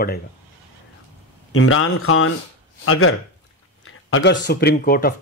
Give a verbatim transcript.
पड़ेगा। इमरान खान अगर अगर सुप्रीम कोर्ट ऑफ